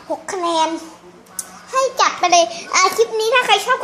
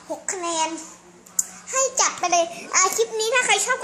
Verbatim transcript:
หกคะแนนให้จัดไปเลยอ่ะคลิปนี้ถ้าใครชอบ